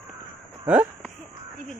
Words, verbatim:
Hah?